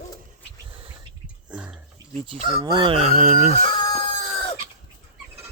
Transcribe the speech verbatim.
Get you some water, honey.